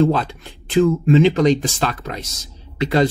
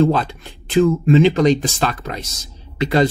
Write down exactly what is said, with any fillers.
what? To manipulate the stock price. Because